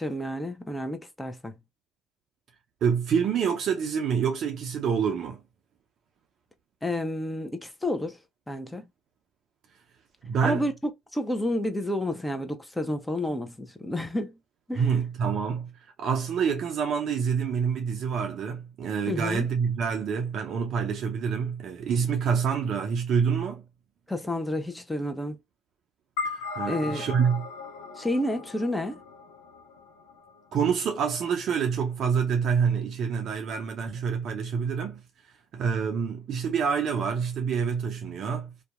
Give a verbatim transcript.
yani önermek istersen. E, film mi yoksa dizi mi? Yoksa ikisi de olur mu? Em, ikisi de olur bence. Ama Ben böyle çok çok uzun bir dizi olmasın yani böyle dokuz sezon falan olmasın şimdi. tamam. Aslında yakın zamanda izlediğim benim bir dizi vardı. E, Hı hı. gayet de güzeldi. Ben onu paylaşabilirim. E, ismi Cassandra. Hiç duydun mu? Cassandra hiç duymadım. E, Ee, şöyle şeyi ne? Türü ne? konusu aslında şöyle çok fazla detay hani içeriğine dair vermeden şöyle paylaşabilirim. Ee, işte bir aile var, işte bir eve taşınıyor.